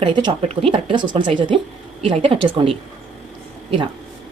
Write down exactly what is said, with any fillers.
ఇక్కడైతే చాక్ పెట్టుకుని కరెక్ట్గా చూసుకోండి సైజ్ అయితే ఇలా అయితే కట్ చేసుకోండి ఇలా